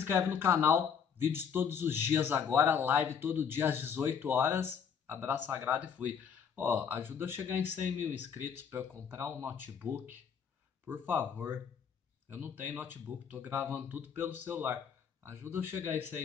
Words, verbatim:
Se inscreve no canal, vídeos todos os dias agora, live todo dia às dezoito horas. Abraço sagrado e fui. Ó, ajuda eu a chegar em cem mil inscritos para eu comprar um notebook. Por favor. Eu não tenho notebook, tô gravando tudo pelo celular. Ajuda eu a chegar em cem